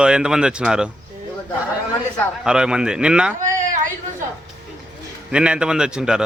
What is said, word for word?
ఎంతమంది వచ్చినారు? అరవై మంది. నిన్న నిన్న ఎంతమంది వచ్చింటారు?